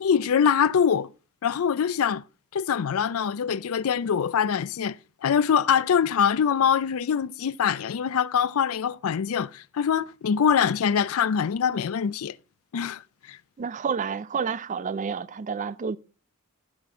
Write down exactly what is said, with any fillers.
一直拉肚。然后我就想这怎么了呢？我就给这个店主发短信，他就说啊，正常，这个猫就是应激反应，因为它刚换了一个环境。他说你过两天再看看，应该没问题。那后来后来好了没有？它的拉肚